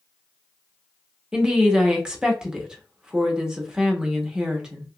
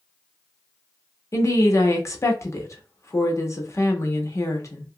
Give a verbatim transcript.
Indeed, I expected it, for it is a family inheritance.